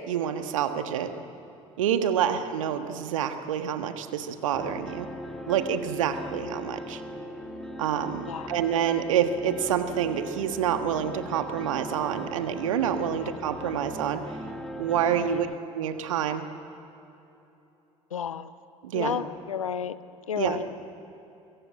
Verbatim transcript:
you want to salvage it, you need to let him know exactly how much this is bothering you. Like, exactly how much. Um, Yeah. and then if it's something that he's not willing to compromise on and that you're not willing to compromise on, why are you wasting your time? Yeah. Yeah. No, you're right. You're Yeah. right.